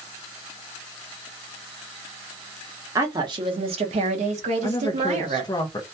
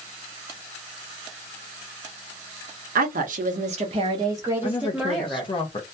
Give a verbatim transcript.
I thought she was Mister Paraday's greatest admirer. Another catastrophic